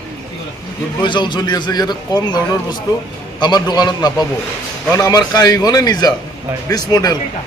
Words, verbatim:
good boy চাউল চলি আছে ইয়াতে কম ধৰণৰ বস্তু আমাৰ দোকানত নাপাব কাৰণ আমাৰ কাহিখনে নিজা দিছ মডেল